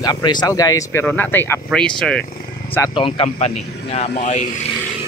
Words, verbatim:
appraisal guys, pero natay appraiser sa atong company nga mo ay